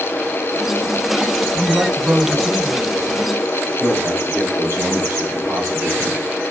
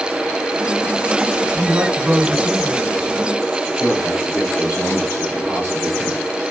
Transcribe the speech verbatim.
You'd like to borrow this evening? You'll have to get those notices deposited.